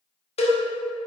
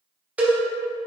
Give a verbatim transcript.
(no speech)